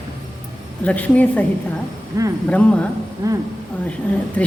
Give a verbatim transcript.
ಲಕ್ಷ್ಮೀ ಸಹಿತ ಬ್ರಹ್ಮ